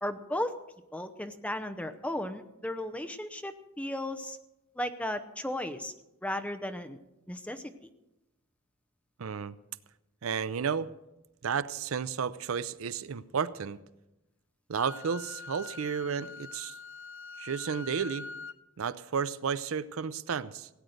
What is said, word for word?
or both people can stand on their own, the relationship feels like a choice rather than a necessity. Mm. And you know, that sense of choice is important. Love feels healthier when it's chosen daily, not forced by circumstance.